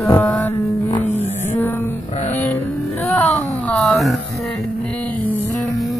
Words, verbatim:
Sadizm, ilham, sadizm.